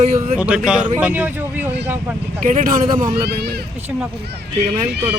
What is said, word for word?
ਉਹਦੇ ਬੰਦੀ ਕਾਰਵਾਈ ਨਹੀਂ, ਜੋ ਵੀ ਹੋਏਗਾ ਬੰਦੀ। ਕਿਹੜੇ ਥਾਣੇ ਦਾ ਮਾਮਲਾ ਪੈਣਾ? ਸ਼ਿਮਲਾਪੁਰੀ ਦਾ। ਠੀਕ ਹੈ ਮੈਮ।